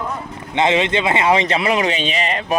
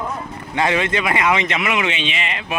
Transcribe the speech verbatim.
நாலு வருஷம் அவன் சம்பளம் கொடுக்காங்க.